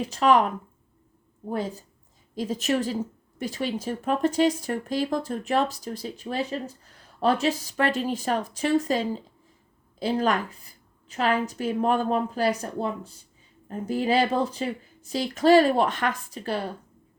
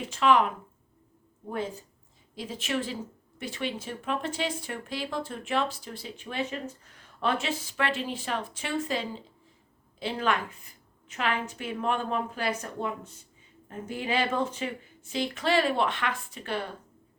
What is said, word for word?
you're torn with, either choosing between two properties, two people, two jobs, two situations, or just spreading yourself too thin in life, trying to be in more than one place at once and being able to see clearly what has to go